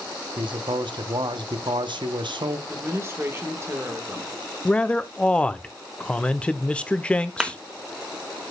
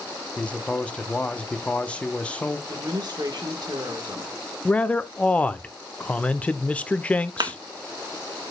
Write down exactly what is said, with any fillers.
He supposed it was because she was so administration terrorism. Rather odd, commented Mister Jenks.